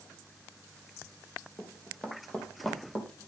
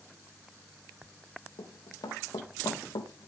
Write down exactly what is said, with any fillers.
(no speech)